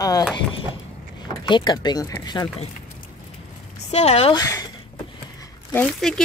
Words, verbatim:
uh, hiccuping or something. So, thanks again.